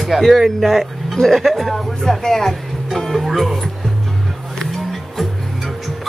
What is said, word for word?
You're a nut. uh, what's that bag?